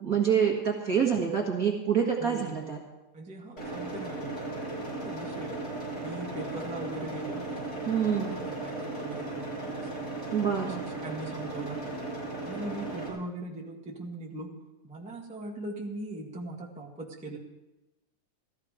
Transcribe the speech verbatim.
म्हणजे त्यात फेल झाले का तुम्ही? पुढे काय काय हो. झालं त्यात? म्हणजे हां, सांगते ना मी. आता तो विषय आहे, मी पेपरला वगैरे गेलो. हं. पेपर बॅकअप वगैरे करून नोट्स. मला बरं. शिक्षकांनी समजवलं. मग मी पेपर वगैरे दिलो. तिथून निघालो. मला असं वाटलं, की मी एकदम आता टॉपच केलं.